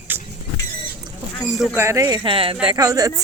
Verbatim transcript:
অন্ধকারে হ্যাঁ দেখাও যাচ্ছে।